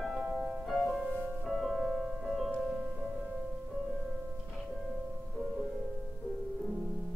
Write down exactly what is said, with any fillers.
(no speech)